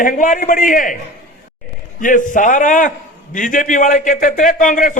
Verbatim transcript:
महंगाई बढ़ी है। ये सारा बीजेपी वाले कहते थे कांग्रेस